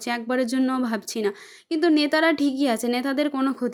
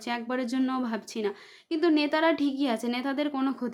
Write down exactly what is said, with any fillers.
একবারের জন্য ভাবছি না। কিন্তু নেতারা ঠিকই আছে, নেতাদের কোনো ক্ষতি